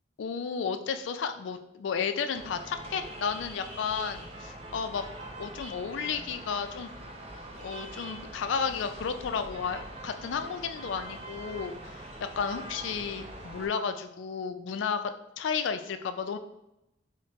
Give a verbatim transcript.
오, 어땠어? 사, 뭐, 뭐 애들은 다 착해? 나는 약간, 어, 막, 어, 좀 어울리기가 좀, 어, 좀 다가가기가 그렇더라고. 아, 같은 한국인도 아니고, 약간 혹시 몰라가지고 문화가 차이가 있을까 봐. 너,